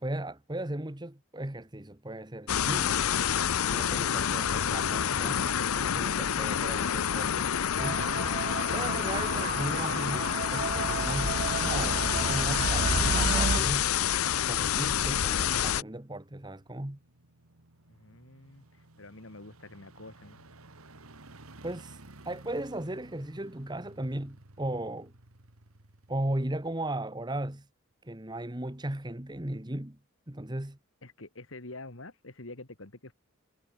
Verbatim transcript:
Puede, puede hacer muchos ejercicios, puede ser gym, no sé si también hacer natación, este, puede ser algún deporte físico. Pero la verdad es que son más útiles porque son más, como, son más fáciles y más rápidos con el gym que con hacer un deporte, ¿sabes cómo? Mm, pero a mí no me gusta que me acosen. Pues ahí puedes hacer ejercicio en tu casa también, o, o ir a como a horas que no hay mucha gente en el gym. Entonces, Es que ese día, Omar, ese día que te conté que